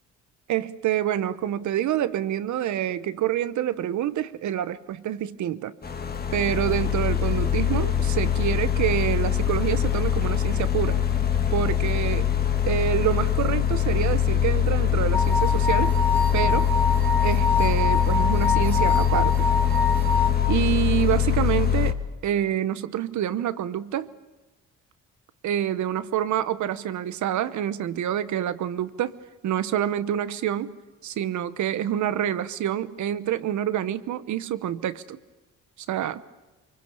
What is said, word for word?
Este, bueno, como te digo, dependiendo de qué corriente le preguntes, eh, la respuesta es distinta. Pero dentro del conductismo se quiere que la psicología se tome como una ciencia pura, porque eh, lo más correcto sería decir que entra dentro de las ciencias sociales, pero este, pues es una ciencia aparte. Y básicamente eh, nosotros estudiamos la conducta eh, de una forma operacionalizada, en el sentido de que la conducta no es solamente una acción, sino que es una relación entre un organismo y su contexto. O sea,